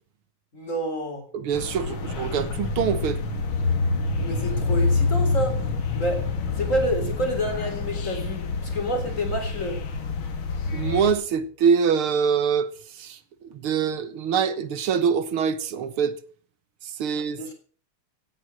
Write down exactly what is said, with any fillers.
Non. Bien sûr, je, je regarde tout le temps en fait. Mais c'est trop excitant ça. Ben, c'est quoi le, c'est quoi le dernier animé que t'as vu? Parce que moi c'était Mashle. Moi, c'était euh, The, Night, The Shadow of Nights en fait. C'est